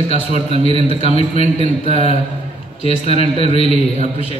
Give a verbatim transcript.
కష్టపడుతున్నారు. మీరు ఇంత కమిట్మెంట్ ఇంత చేస్తారంటే రియలీ అప్రిషియేట్.